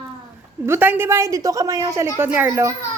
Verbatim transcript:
Butang di ba? Dito ka mayaw sa likod ni Arlo.